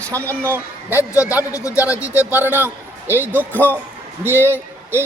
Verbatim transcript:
সামান্য ন্যায্য দাবিটুকু যারা দিতে পারে না, এই দুঃখ নিয়ে